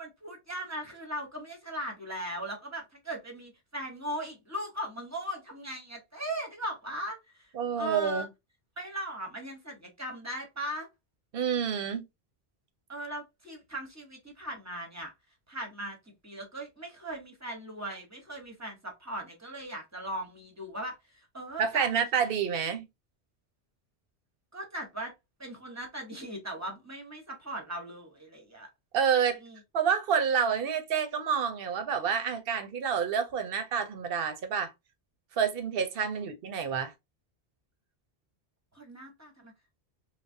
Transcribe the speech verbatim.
มันพูดยากนะคือเราก็ไม่ได้ฉลาดอยู่แล้วแล้วก็แบบถ้าเกิดไปมีแฟนโง่อีกลูกออกมาโง่ทำไงอะเต้ที่บอกว่าเเออออไม่หรอกมันยังสัญญกรรมได้ปะอืมเออแล้วที่ทั้งชีวิตที่ผ่านมาเนี่ยผ่านมากี่ปีแล้วก็ไม่เคยมีแฟนรวยไม่เคยมีแฟนซัพพอร์ตเนี่ยก็เลยอยากจะลองมีดูว่าแบบเออแล้วแฟนหน้าตาดีไหมก็จัดว่าเป็นคนหน้าตาดีแต่ว่าไม่ไม่ซัพพอร์ตเราเลยอะไรอย่างเงี้ยเอออืมเพราะว่าคนเราเนี่ยเจ๊ก็มองไงว่าแบบว่าอาการที่เราเลือกคนหน้าตาธรรมดาใช่ป่ะ first impression มันอยู่ที่ไหนวะคนหน้าตาทำไม